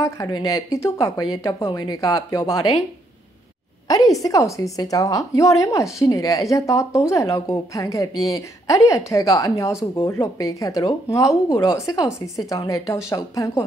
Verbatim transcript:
ခါတွေနဲ့ပြည်သူ့ကာကွယ်ရေးတပ်ဖွဲ့ဝင်တွေကပြောပါတယ်အဲ့ဒီစစ်ကောင်စီစစ်ကြောင်းဟာရွာထဲမှာရှိနေတဲ့အရက်သားသုံးဆယ်လောက်ကိုဖမ်းခဲ့ပြီးအဲ့ဒီအထက်ကအများစုကိုလှုပ်ပေးခဲ့တယ်လို့ငါးဦးကိုတော့စစ်ကောင်စီစစ်ကြောင်းနဲ့တောက်လျှောက်ဖမ်းခေါ်